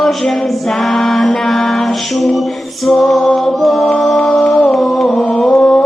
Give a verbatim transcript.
Можем за нашу свободу.